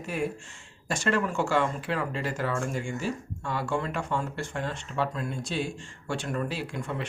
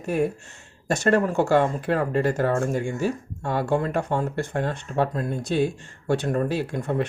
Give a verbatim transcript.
అయితే ఎస్టర్డే మనకు ఒక ముఖ్యమైన అప్డేట్ అయితే రావడం జరిగింది. Government of Andhra Pradesh finance department నుంచి వచ్చినటువంటి ఒక ఇన్ఫర్మేషన్